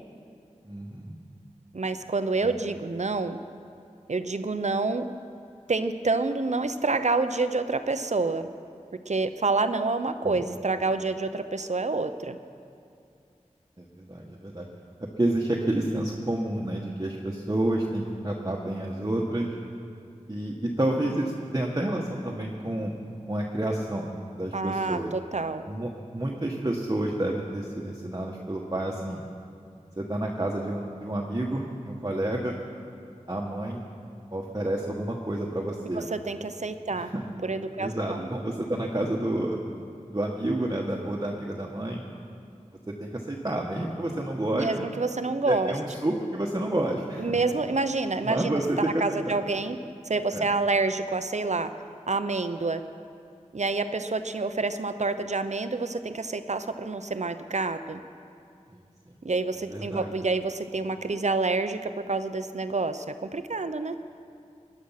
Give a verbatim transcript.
Mas quando eu digo não, eu digo não tentando não estragar o dia de outra pessoa. Porque falar não é uma coisa, estragar o dia de outra pessoa é outra. É verdade, é verdade. É porque existe aquele senso comum, né, de que as pessoas têm que tratar bem as outras, e e talvez isso tenha até relação também com com a criação das Ah, pessoas. total. Mu muitas pessoas devem ter sido ensinadas pelo pai assim: você está na casa de um de um amigo, de um colega, a mãe oferece alguma coisa para E você. você tem que aceitar, por Exato, educação. quando você está na casa do do amigo, né, da ou da amiga da mãe, você tem que aceitar, mesmo que você não goste, Mesmo que você não é é um goste. suco que você não gosta, Mesmo imagina, mas imagina você você tá tem na que casa de aceitar. alguém, se você é É, alérgico a, sei lá, a amêndoa, e aí a pessoa te oferece uma torta de amêndoa e você tem que aceitar só para não ser mal educado? sim, sim, E aí você verdade. desenvolve e aí você tem uma crise alérgica por causa desse negócio, é complicado, né?